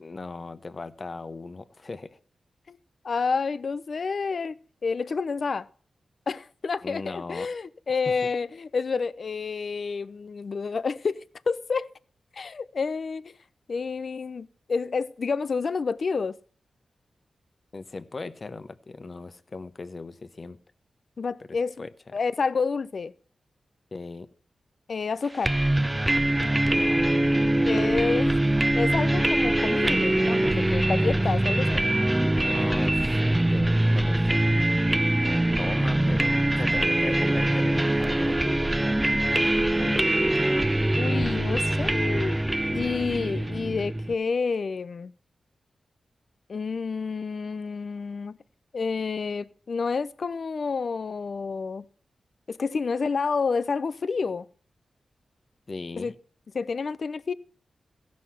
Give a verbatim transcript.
No, te falta uno. Ay, no sé. Eh, leche condensada. No. eh, espere. Eh, no sé. Eh, eh, es, es, digamos, se usan los batidos. Se puede echar un batido. No es como que se use siempre, Bat- pero se es, puede echar. es algo dulce. Sí. Eh, azúcar. No. Es, es algo como comible, digamos, de que galletas o algo así. No es de cuando se toma, pero, o sea, también se puede comer, pero no es algo usual. Uy, no sé. ¿Y, y de qué? Mm, eh, no es como... Es que si no es helado, es algo frío. Sí. Se, se tiene que mantener frío.